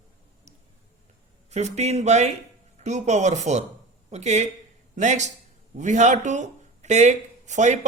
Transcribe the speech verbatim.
fifteen by two power four. Okay. Next, we have to take five